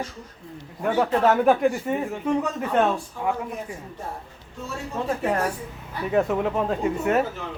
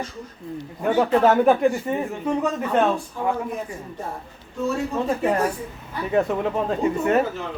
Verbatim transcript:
আমি দশটা দিছি, তুমি কত দিছাও? ঠিক আছে, বলে পঞ্চাশটা দিছে।